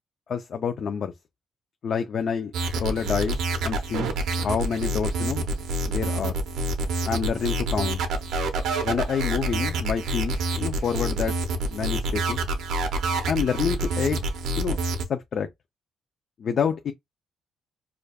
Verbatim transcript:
us about numbers. Like when I roll a dice and see how many dots you know there are. I'm learning to count. When I moving my feet you know forward that many spaces, I'm learning to add, you know, subtract without e-